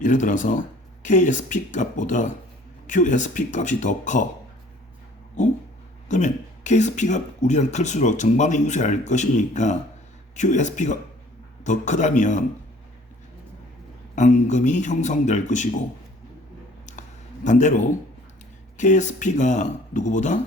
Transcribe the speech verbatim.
예를 들어서 케이에스피 값보다 큐에스피 값이 더 커. 어? 그러면 케이에스피가 우리는 클수록 정반응이 우세할 것이니까 큐에스피가 더 크다면 앙금이 형성될 것이고, 반대로 케이에스피가 누구보다